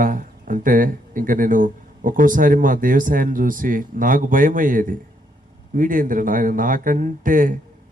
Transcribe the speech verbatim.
అంటే ఇంకా నేను ఒక్కోసారి మా దేవసాయాన్ని చూసి నాకు భయం అయ్యేది, వీడేంద్ర నా నాకంటే